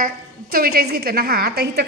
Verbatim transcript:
चव्वेचाळीस घेतलं ना. हां आता इथं